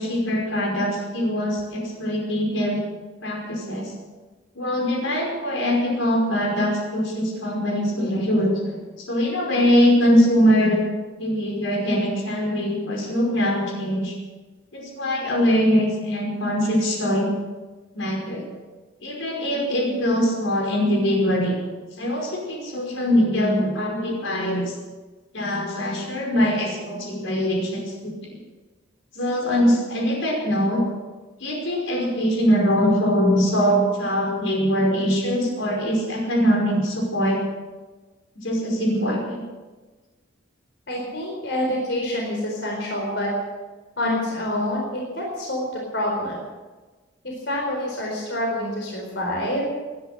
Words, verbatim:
cheaper products fuels exploitative practices, while demand for ethical products pushes companies to improve. So in a way, consumer behavior can accelerate or slow down change. That's why awareness and conscious choice matter, even if it feels small individually. I also think social media amplifies the pressure by exposing violations quickly. Well, on a different note, do you think education alone will solve child labor issues, or is economic support just as important? I think education is essential, but on its own, it can't solve the problem. If families are struggling to survive,